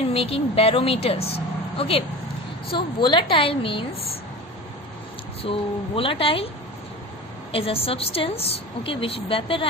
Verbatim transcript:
in making barometers. Okay, so volatile means, so volatile is a substance, okay, which vaporizes